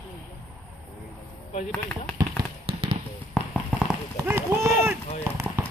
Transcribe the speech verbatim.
Pwede ba isa? Break one! Oh, yeah.